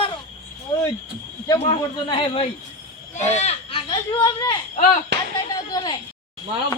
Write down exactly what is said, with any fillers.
ઓય કેમ પડતો ના હે ભાઈ આગળ જો આપણે ઓ આ સાઈડ આવતો રે મારો